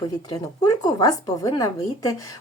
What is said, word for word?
повітряну кульку, у вас повинна вийти